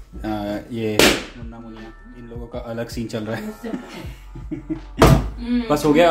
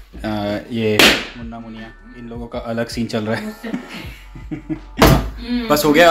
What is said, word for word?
आ, ये मुन्ना मुनिया इन लोगों का अलग सीन चल रहा है। बस हो गया।